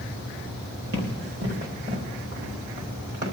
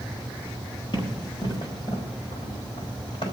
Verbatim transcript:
(no speech)